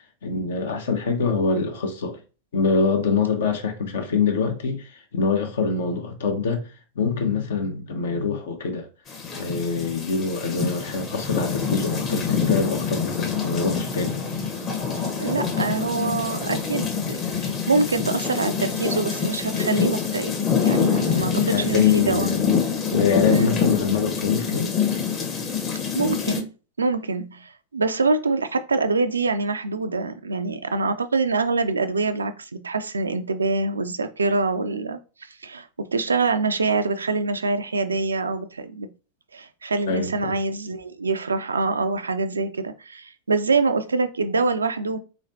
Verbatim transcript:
ان احسن حاجة هو الاخصائي، بغض النظر بقى عشان احنا مش عارفين دلوقتي ان هو يأخر الموضوع. طب ده ممكن مثلا لما يروح وكده آه، يديله ادوية عشان تأثر على تركيزه ويخليه تعب اكتر ما ما يروحش تاني. لا هو أكيد ممكن تأثر على تركيزه بس مش هتخليه مكتئب، يعني ما أعتقدش إن زي دي جواب. زي علاج مثلا من المرض الخبيث. ممكن ممكن بس برضه حتى الأدوية دي يعني محدودة. يعني أنا أعتقد إن أغلب الأدوية بالعكس بتحسن الانتباه والذاكرة وال... وبتشتغل على المشاعر، بتخلي المشاعر حيادية، أو بتخلي ايوه الإنسان فاهم. عايز يفرح اه أو حاجات زي كده. بس زي ما قلت لك الدواء لوحده